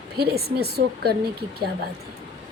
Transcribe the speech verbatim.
फिर इसमें शोक करने की क्या बात है।